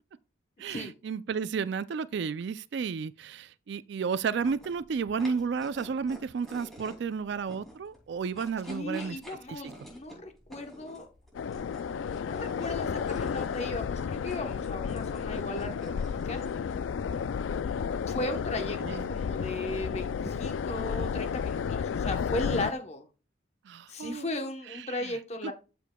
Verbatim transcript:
Sí. Impresionante lo que viviste y y y, o sea, ¿realmente no te llevó a ningún lado? O sea, ¿solamente fue un transporte de un lugar a otro o iban a algún lugar en Sí, íbamos, específico? no recuerdo no recuerdo exactamente a dónde íbamos, creo que íbamos a una zona igual arqueológica. Fue un trayecto Okey. como de veinticinco, treinta minutos, o sea, fue largo. Sí, fue un un trayecto ¿Tú? la